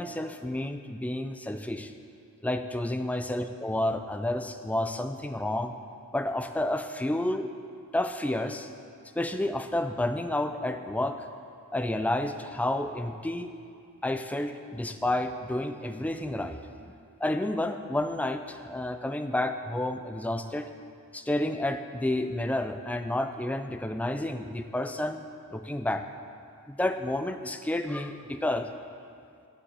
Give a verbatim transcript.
Myself meant being selfish, like choosing myself over others was something wrong. But after a few tough years, especially after burning out at work, I realized how empty I felt despite doing everything right. I remember one night uh, coming back home exhausted, staring at the mirror and not even recognizing the person looking back. That moment scared me because